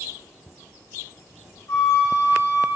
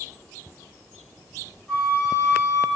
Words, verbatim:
(no speech)